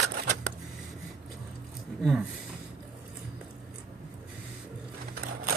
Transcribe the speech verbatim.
Mm.